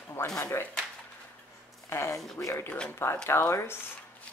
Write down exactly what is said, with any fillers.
one hundred. And we are doing five dollars.